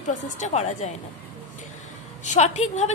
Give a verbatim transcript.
প্রসেসটা করা যায় না। সঠিকভাবে